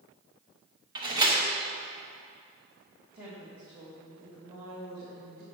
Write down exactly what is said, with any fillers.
Temperance talking for the mild and